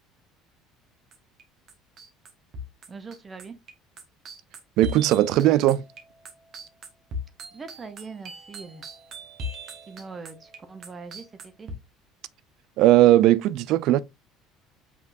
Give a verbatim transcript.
Bonjour, tu vas bien? Bah écoute, ça va très bien et toi? Je vais très bien, merci. euh. Sinon, euh, tu comptes voyager cet été? Euh, bah écoute, dis-toi que là,